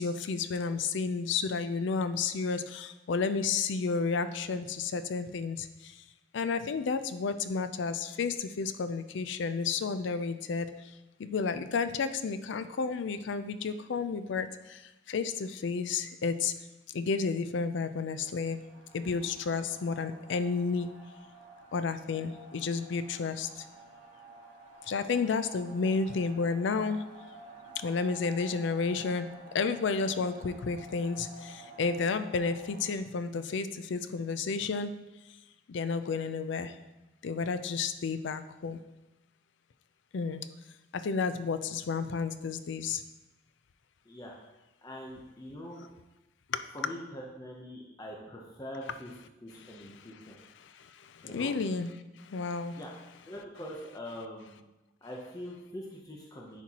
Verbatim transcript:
your face when I'm saying it so that you know I'm serious, or let me see your reaction to certain things. And I think that's what matters. Face to face communication is so underrated. People like, you can text me, you can call me, you can video call me, but face to face, it's it gives a different vibe, honestly. It builds trust more than any other thing. It just builds trust. So I think that's the main thing. But now, well, let me say in this generation, everybody just want quick, quick things. If they're not benefiting from the face to face conversation, they're not going anywhere. They rather just stay back home. I think that's what is rampant these days. Yeah, and you know, for me personally, I prefer face-to-face communication. You know, Really? Wow. yeah, you know, because um, I feel face-to-face communication